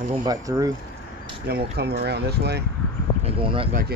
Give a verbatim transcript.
I'm going back through, then we'll come around this way and going right back in.